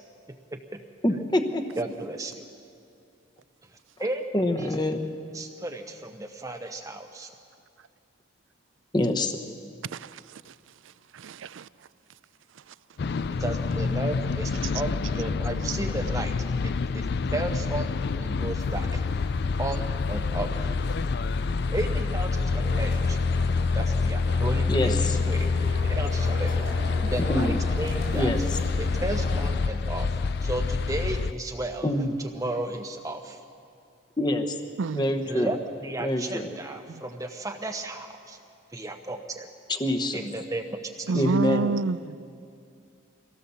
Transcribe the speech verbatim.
God bless you. Amen. Spirit from the Father's house. Yes. That the light is on. The, I see the light. It, it turns on, goes back, on and off. Any doubt is challenge. That's the going yes. This way. Any challenge. The light yes. It turns on and off. So today is well, mm. tomorrow is off. Yes, very good. Let the agenda from the Father's house be aborted. Jesus. In the name of Jesus. Amen.